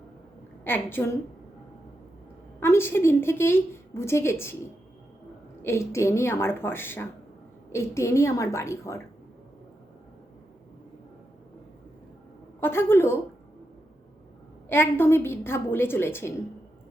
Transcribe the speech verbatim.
একজন। আমি সেদিন থেকেই বুঝে গেছি এই ট্রেনই আমার ভরসা, এই ট্রেনই আমার বাড়িঘর। কথাগুলো একদমই বৃদ্ধা বলে চলেছেন,